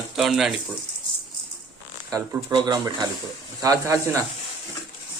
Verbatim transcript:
చూడండి ఇప్పుడు కలుపుడు ప్రోగ్రామ్ పెట్టాలి ఇప్పుడు చాలు చాల్సిన